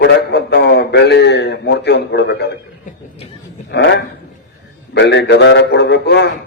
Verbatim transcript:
ಕೊಡಕ್ ಮತ್ ನಾವು ಬೆಳ್ಳಿ ಮೂರ್ತಿ ಒಂದು ಕೊಡ್ಬೇಕು, ಅದಕ್ಕೆ ಬೆಳ್ಳಿ ಗದಾರ ಕೊಡ್ಬೇಕು.